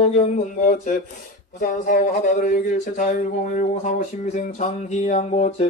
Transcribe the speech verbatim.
경문거체 부산사고 하다들의 육일칠 자일공일공삼오 신미생 장희양거체